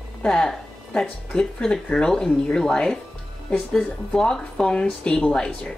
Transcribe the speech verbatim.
that that's good for the girl in your life is this Vlog Phone Stabilizer.